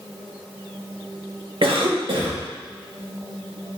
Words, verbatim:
(no speech)